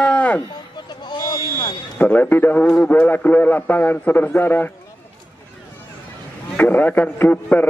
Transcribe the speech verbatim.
Terlebih dahulu bola keluar lapangan, saudara-saudara. Gerakan kiper